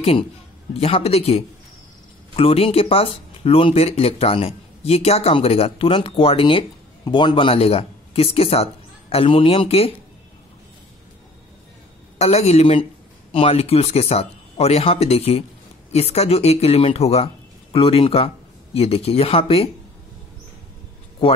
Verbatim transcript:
लेकिन यहाँ पे देखिए क्लोरीन के पास लोन पेयर इलेक्ट्रॉन है, ये क्या काम करेगा, तुरंत कोऑर्डिनेट बॉन्ड बना लेगा किसके साथ, एल्युमिनियम के अलग एलिमेंट मॉलिक्यूल्स के साथ। और यहाँ पे देखिए इसका जो एक एलिमेंट होगा क्लोरीन का, ये देखिए यहाँ पे